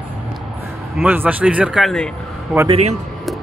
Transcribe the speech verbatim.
Мы зашли в зеркальный лабиринт.